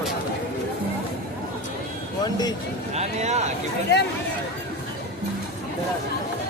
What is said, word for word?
One day.